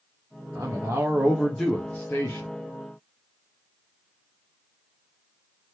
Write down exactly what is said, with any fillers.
I'm an hour overdue at the station.